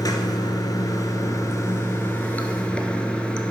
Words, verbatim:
(no speech)